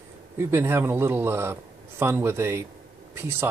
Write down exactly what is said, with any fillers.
We've been having a little uh, fun with a pea